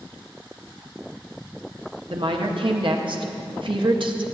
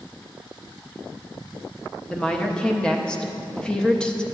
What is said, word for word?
The miner came next, fevered